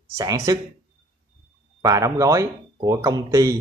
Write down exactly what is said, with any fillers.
sản xuất và đóng gói của công ty